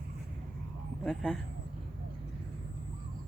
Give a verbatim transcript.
นะคะ